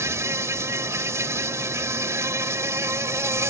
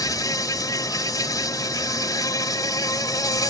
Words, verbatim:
(no speech)